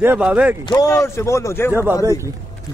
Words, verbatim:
जय बाबे की, जोर से बोलो जय बाबे की।